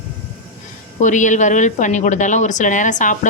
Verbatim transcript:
பொரியல் வறுவல் பண்ணி கொடுத்தாலும் ஒரு சில நேரம் சாப்பிட